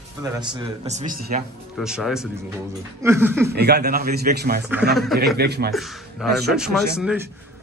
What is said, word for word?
Das, das ist wichtig, ja? Das ist scheiße, diese Hose. Egal, danach will ich wegschmeißen. Danach direkt wegschmeißen. Nein, wegschmeißen nicht.